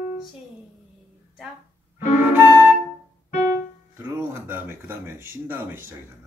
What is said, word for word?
시작. 드르릉 한 다음에 그 다음에 쉰 다음에 시작이잖아.